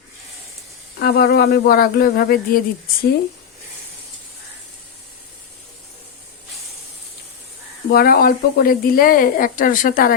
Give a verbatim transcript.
আবারও আমি বড়াগুলো এভাবে দিয়ে দিচ্ছি। বড়া অল্প করে দিলে একটার সাথে আর